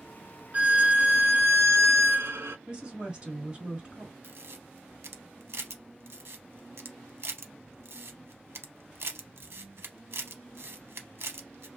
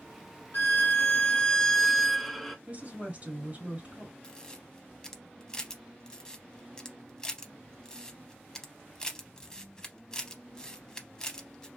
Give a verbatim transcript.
Missus Weston was roast cock.